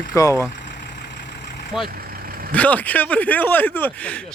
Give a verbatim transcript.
Цікаво. Мать. Так, приймай.